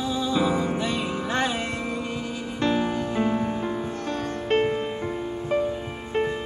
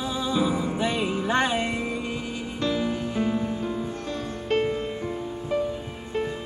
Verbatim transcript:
未来。